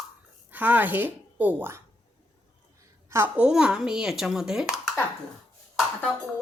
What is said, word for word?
हा आहे ओवा. हा ओवा मी याच्यामध्ये टाकला. आता